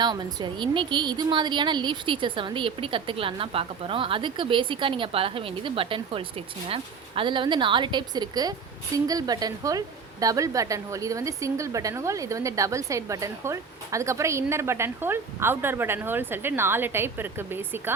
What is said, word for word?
Menstrual. இன்றைக்கி இது மாதிரியான லீஃப் ஸ்டிச்சஸை வந்து எப்படி கற்றுக்கலான்னு தான் பார்க்க போகிறோம். அதுக்கு பேசிக்காக நீங்கள் பழக வேண்டியது பட்டன் ஹோல் ஸ்டிச்சுங்க. அதில் வந்து நாலு டைப்ஸ் இருக்குது. Single button whole, double button whole, இது வந்து சிங்கிள் பட்டன் ஹோல், இது வந்து டபுள் சைட் பட்டன் ஹோல், அதுக்கப்புறம் inner button whole, outer button whole சொல்லிட்டு நாலு டைப் இருக்குது பேசிக்காக.